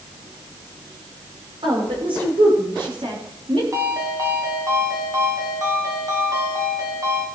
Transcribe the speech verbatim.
Oh, but Mister Booby, she said, Mick